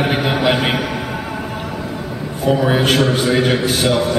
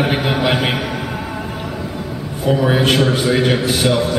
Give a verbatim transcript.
Done by me. Former insurance agent, self